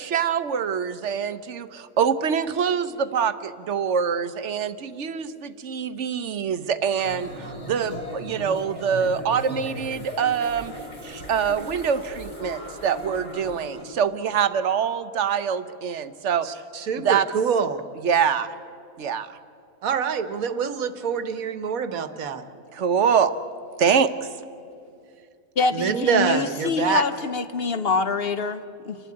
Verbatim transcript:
showers and to open and close the pocket doors and to use the T Vs and the, you know, the automated um, uh, window treatments that we're doing. So we have it all dialed in. So super that's cool. Yeah, yeah. All right. Well, we'll look forward to hearing more about that. Cool. Thanks. Debbie, Linda, can you see how to make me a moderator?